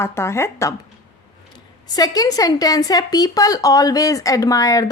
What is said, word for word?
आता है तब। सेकेंड सेंटेंस है पीपल ऑलवेज एडमायर